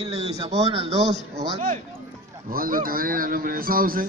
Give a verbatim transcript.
Leguizamón al dos, Osvaldo Cabrera, nombre de Sauce.